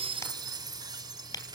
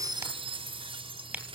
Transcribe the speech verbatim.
(no speech)